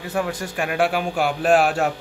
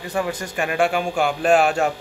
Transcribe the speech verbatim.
versus Canada का मुकाबला है आज आपको